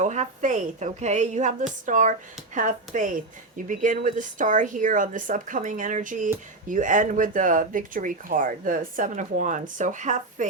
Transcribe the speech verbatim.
Have faith, okay? You have the star, have faith. You begin with the star here on this upcoming energy. You end with the victory card, the Seven of Wands. So have faith.